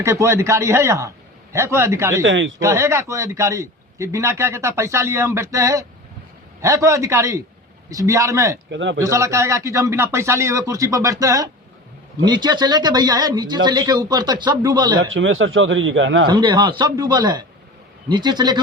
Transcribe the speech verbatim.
के कोई अधिकारी है यहाँ? है कोई अधिकारी? कहेगा कोई अधिकारी कि बिना क्या कहता पैसा लिए हम बैठते हैं? है कोई अधिकारी इस बिहार में जो साला कहेगा कि हम बिना पैसा लिए हुए कुर्सी पर बैठते हैं? नीचे से लेके भैया है, नीचे से लेके ऊपर तक सब डूबल है। लक्ष्मेश्वर चौधरी जी का है ना, समझे? हाँ, सब डूबल है नीचे से लेके